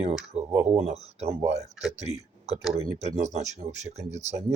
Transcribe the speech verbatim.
В вагонах, трамваях Т три, которые не предназначены вообще кондиционером.